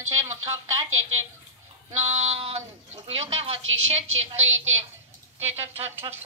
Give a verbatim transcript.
chơi một thọ cá chơi chơi nó yêu cái họ chỉ xét chỉ tùy thì thì cho cho cho